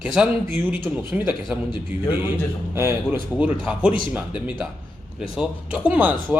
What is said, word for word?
계산 비율이 좀 높습니다. 계산 문제 비율이. 열 문제 정도. 네, 그래서 그거를 다 버리시면 안 됩니다. 그래서 조금만 수학